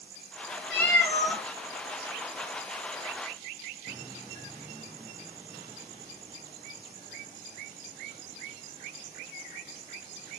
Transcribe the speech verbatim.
(no speech)